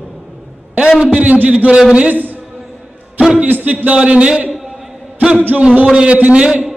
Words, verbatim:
En birinci göreviniz Türk istiklalini, Türk Cumhuriyeti'ni